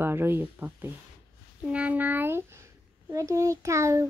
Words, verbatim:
برای پاپی. نانای بدون تاو